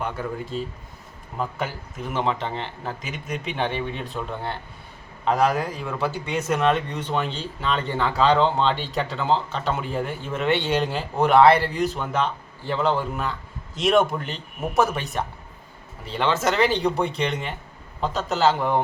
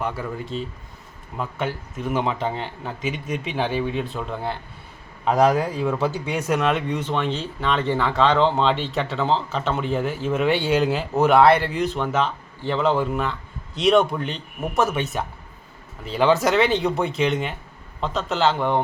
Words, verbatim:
பார்க்குற வரைக்கும் மக்கள் திருந்த மாட்டாங்க. நான் திருப்பி திருப்பி நிறைய வீடியோவில் சொல்கிறேங்க. அதாவது இவரை பற்றி பேசுகிறதுனால வியூஸ் வாங்கி நாளைக்கு நான் காரோ மாடி கட்டணமோ கட்ட முடியாது. இவரவே ஏழுங்க ஒரு ஆயிரம் வியூஸ் வந்தால் எவ்வளோ வரும்னா ஜீரோ புள்ளி முப்பது பைசா. அந்த இளவரசரவே நீங்கள் போய் கேளுங்க. மொத்தத்தில் அங்கே